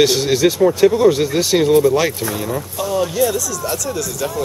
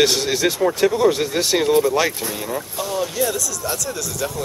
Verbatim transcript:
This is, is this more typical, or is this, this seems a little bit light to me, you know? Um, yeah, this is, I'd say this is definitely